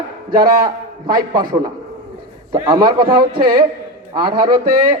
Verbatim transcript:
যারা ফাইভ পাসও না। তো আমার কথা হচ্ছে আঠারোতে